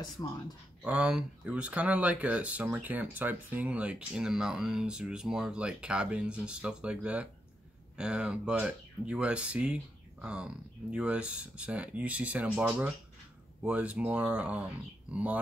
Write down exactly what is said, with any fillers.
Esmond? Um, it was kind of like a summer camp type thing, like in the mountains. It was more of like cabins and stuff like that. Um, but U S C, um, U S U C Santa Barbara was more um, modern.